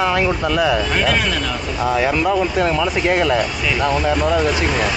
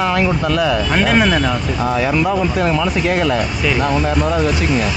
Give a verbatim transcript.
வாங்கி கொடுத்தேன்ல இரநூறுவா கொடுத்து எனக்கு மனசு கேட்கல. நான் ஒன்று இரநூறுவா வச்சுக்கோங்க.